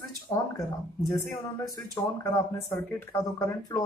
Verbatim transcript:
switch on करा, जैसे ही उन्होंने स्विच ऑन करा अपने सर्किट का तो करंट फ्लो